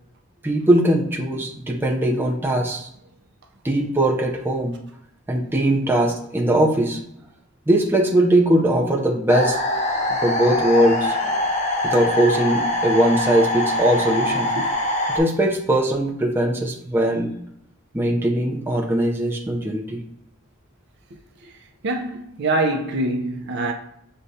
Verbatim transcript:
People can choose depending on tasks, deep work at home, and team tasks in the office. This flexibility could offer the best for both worlds without forcing a one size fits all solution. It respects personal preferences while maintaining organizational unity. Yeah, yeah, I agree. And